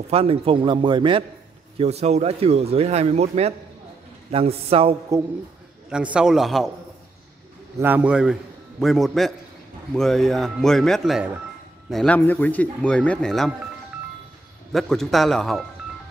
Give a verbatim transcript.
Phát Đình Phùng là mười mét, chiều sâu đã trừ ở dưới hai mươi mốt mét. Đằng sau cũng đằng sau là hậu là mười mười một mét, mười mười mét lẻ lẻ năm nhé quý anh chị, mười mét lẻ năm. Đất của chúng ta là hậu.